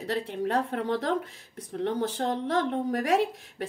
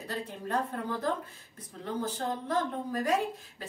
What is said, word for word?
تقدري تعمليها في رمضان بسم الله ما شاء الله اللهم بارك. بس